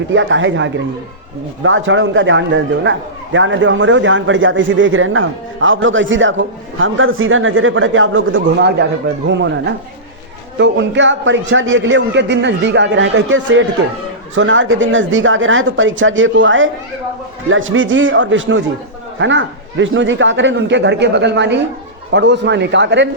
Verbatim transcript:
बिटिया काहे झाँक रही, बात छोड़ो, उनका ध्यान दे दो ना, ध्यान दो, हमारे ध्यान पड़ जाता है, इसी देख रहे हैं ना आप लोग, ऐसी देखो हमका तो सीधा नजरे पड़ते, आप लोग को तो घुमा जाके पड़े, घूमो ना ना। तो उनके आप परीक्षा लिए के लिए उनके दिन नज़दीक आके रहे, कह के सेठ के सोनार के दिन नज़दीक आके रहे, तो परीक्षा लिए को आए लक्ष्मी जी और विष्णु जी, है ना। विष्णु जी क्या करें, उनके घर के बगल मानी पड़ोस मानी क्या करें,